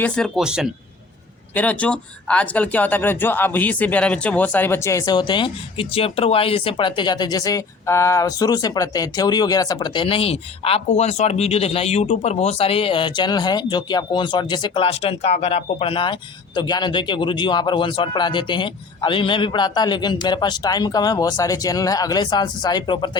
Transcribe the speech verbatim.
फिर क्वेश्चन फिर बच्चों आजकल क्या होता है फिर बच्चों अभी से मेरे बच्चों बहुत सारे बच्चे ऐसे होते हैं कि चैप्टर वाइज जैसे पढ़ते जाते हैं, जैसे आ, शुरू से पढ़ते हैं थ्योरी वगैरह सब पढ़ते हैं। नहीं, आपको वन शॉट वीडियो देखना है। यूट्यूब पर बहुत सारे चैनल हैं जो कि आपको वन शॉट, जैसे क्लास टेंथ का अगर आपको पढ़ना है तो ज्ञानोदय के गुरुजी वहाँ पर वन शॉट पढ़ा देते हैं। अभी मैं भी पढ़ाता लेकिन मेरे पास टाइम कम है, बहुत सारे चैनल है। अगले साल से सारी प्रॉपर